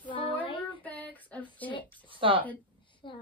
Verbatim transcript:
Four more bags of chips. Stop.